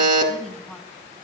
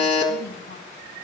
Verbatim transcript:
(no speech)